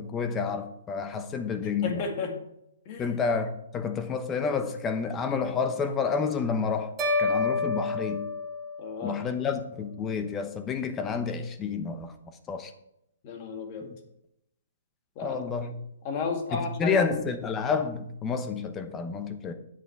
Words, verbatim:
جوتي اعرف، حسيت بالبنج. انت انت كنت في مصر هنا، بس كان عملوا حوار سيرفر امازون لما رحت، كان عملوه في البحرين. اه. البحرين لازم في الكويت يا اسطى، البنج كان عندي عشرين ولا خمستاشر. يا نهار ابيض. اه لا، والله. انا عاوز العب حاجه. اكسبيرينس الالعاب في مصر مش هتنفع المالتي بلاير.